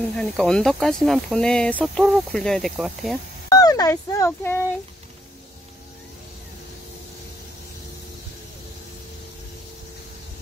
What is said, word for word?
하니까 언덕까지만 보내서 또로 굴려야 될 것 같아요. 오, 나이스. 오케이.